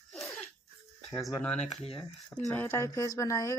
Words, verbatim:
Face बनाने के लिए मेरा ही फेस बनाएगा।